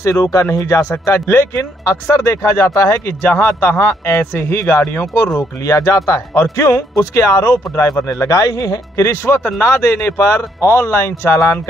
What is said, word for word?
से रोका नहीं जा सकता, लेकिन अक्सर देखा जाता है कि जहां तहां ऐसे ही गाड़ियों को रोक लिया जाता है। और क्यों? उसके आरोप ड्राइवर ने लगाए ही हैं कि रिश्वत ना देने पर ऑनलाइन चालान